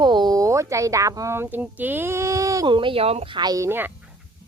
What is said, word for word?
โอ้ใจดำจริงๆไม่ยอมไข่เนี่ย